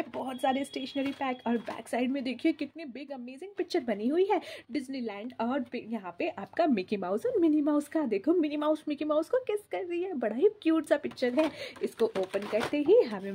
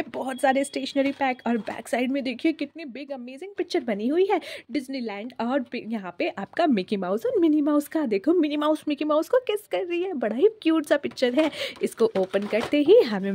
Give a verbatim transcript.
बहुत सारे stationery pack और बैक साइड में देखिए कितनी बिग अमेजिंग पिक्चर बनी हुई है डिज्नीलैंड और यहाँ पे आपका मिकी माउस और मिनी माउस का। देखो मिनी माउस मिकी माउस को किस कर रही है, बड़ा ही क्यूट सा पिक्चर है। इसको ओपन करते ही हमें